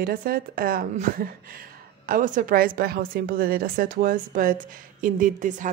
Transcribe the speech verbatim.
Dataset. Um, I was surprised by how simple the dataset was, but indeed this happened.